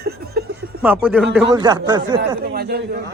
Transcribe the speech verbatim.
बापू देऊन टेबल जातच